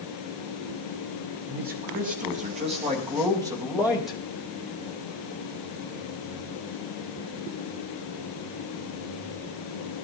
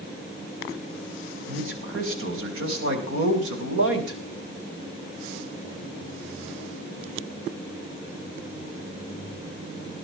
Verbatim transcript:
These crystals are just like globes of light.